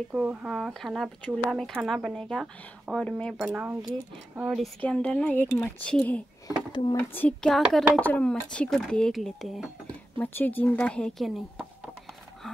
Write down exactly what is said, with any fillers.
देखो हाँ खाना चूल्हा में खाना बनेगा और मैं बनाऊंगी। और इसके अंदर ना एक मच्छी है, तो मच्छी क्या कर रहा है, चलो मच्छी को देख लेते हैं, मच्छी जिंदा है कि नहीं।